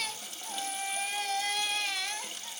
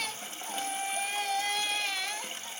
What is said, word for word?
(no speech)